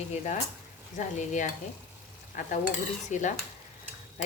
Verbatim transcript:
ही डाळ झालेली आहे. आता उघडीच हिला